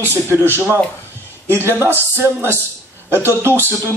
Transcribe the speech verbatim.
переживал. И для нас ценность – это Дух Святой.